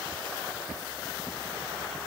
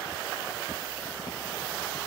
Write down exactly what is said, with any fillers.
(no speech)